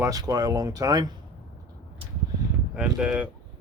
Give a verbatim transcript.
last quite a long time, and uh,